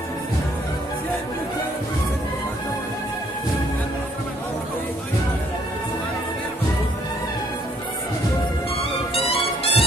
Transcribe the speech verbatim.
(no speech)